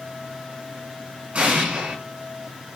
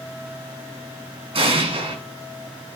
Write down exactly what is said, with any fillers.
(no speech)